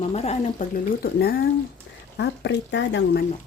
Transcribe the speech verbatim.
Mamaraan ng pagluluto ng apritadang manok.